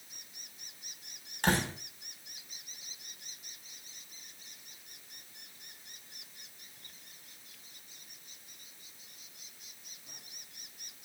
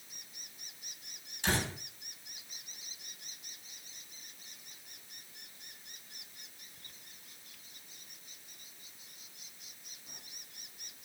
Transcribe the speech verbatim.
(no speech)